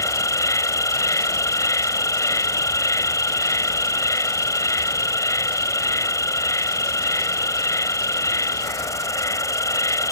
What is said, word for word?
(no speech)